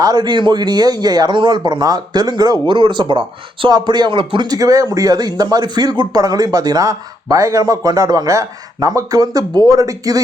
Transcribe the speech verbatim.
யாரடி மோகினியே இங்கே இரநூறு நாள் படம்னா தெலுங்கில் ஒரு வருஷம் படம். ஸோ அப்படி அவங்கள புரிஞ்சிக்கவே முடியாது. இந்த மாதிரி ஃபீல் குட் படங்களையும் பார்த்தீங்கன்னா பயங்கரமாக கொண்டாடுவாங்க. நமக்கு வந்து போர் அடிக்குது